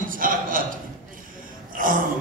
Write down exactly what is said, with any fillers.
Isaac. Um,